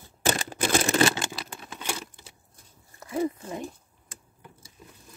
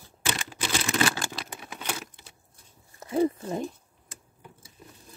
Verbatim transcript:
hopefully